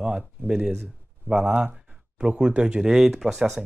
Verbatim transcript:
Ó, beleza. Vai lá, procura o teu direito, processa a